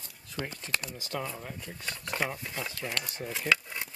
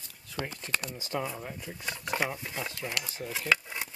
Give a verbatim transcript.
switch to turn the start electrics, start capacitor out of circuit.